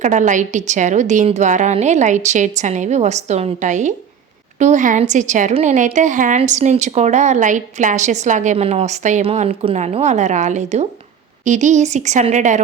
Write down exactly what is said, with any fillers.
ఇక్కడ లైట్ ఇచ్చారు, దీని ద్వారానే లైట్ షేడ్స్ అనేవి వస్తూ ఉంటాయి. టూ హ్యాండ్స్ ఇచ్చారు. నేనైతే హ్యాండ్స్ నుంచి కూడా లైట్ ఫ్లాషెస్ లాగా ఏమైనా వస్తాయేమో అనుకున్నాను, అలా రాలేదు. ఇది సిక్స్ హండ్రెడ్